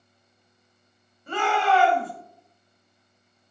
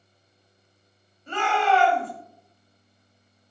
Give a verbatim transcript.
Closed!